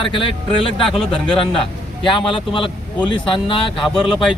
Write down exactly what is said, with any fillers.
तारखेला एक ट्रेलर दाखवलं धनगरांना की आम्हाला तुम्हाला पोलिसांना घाबरलं पाहिजे.